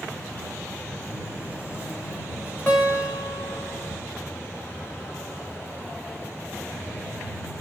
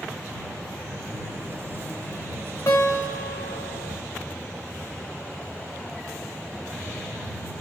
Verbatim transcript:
(no speech)